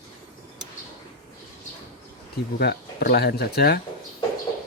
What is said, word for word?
Dibuka perlahan saja.